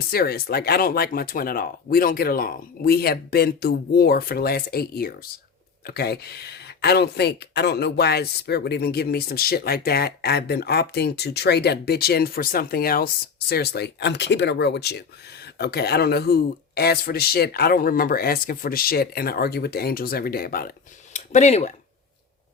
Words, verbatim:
serious. Like, I don't like my twin at all. We don't get along. We have been through war for the last eight years. Okay. I don't think, I don't know why Spirit would even give me some shit like that. I've been opting to trade that bitch in for something else. Seriously, I'm keeping it real with you. Okay. I don't know who asked for the shit. I don't remember asking for the shit, and I argue with the angels every day about it. But anyway,